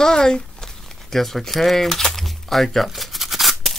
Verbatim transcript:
Hi! Guess what came? I got